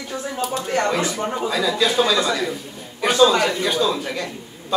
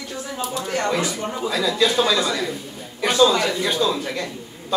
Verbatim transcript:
होइन त्यस्तो मैले भने यस्तो हुन्छ यस्तो हुन्छ क्या